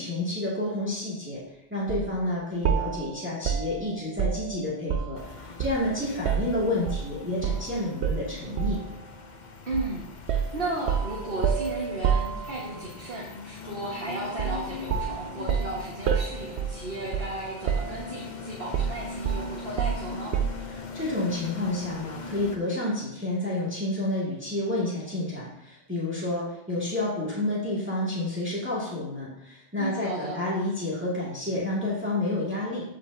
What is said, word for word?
前期的沟通细节，让对方呢可以了解一下企业一直在积极的配合，这样呢既反映了问题，也展现了你们的诚意。嗯，那如果新人员态度谨慎，说还要再了解流程或需要时间适应，企业该怎么跟进，既保持耐心又不拖带走呢？这种情况下呢，可以隔上几天再用轻松的语气问一下进展，比如说有需要补充的地方，请随时告诉我们。那再表达理解和感谢，让对方没有压力。